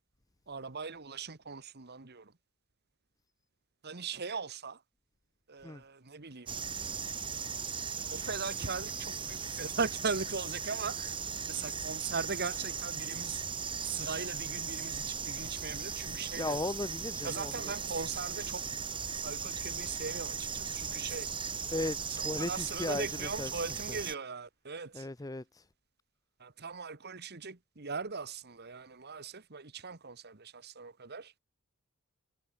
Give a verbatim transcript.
Arabayla ulaşım konusundan diyorum. Hani şey olsa e, ne bileyim o fedakarlık çok büyük bir fedakarlık olacak ama mesela konserde gerçekten birimiz sırayla bir gün birimiz içip bir gün içmeyebilir çünkü şey ya de, olabilir ya zaten ben konserde çok alkol tüketmeyi sevmiyorum açıkçası çünkü şey evet tuvalet ihtiyacı tuvaletim geliyor yani evet evet evet yani tam alkol içilecek yerde aslında yani maalesef ben içmem konserde şahsen o kadar